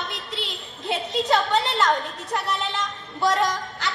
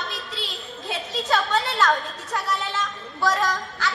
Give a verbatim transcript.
सावित्री घेतली चप्पल लावली तिच्या गालाला. बरं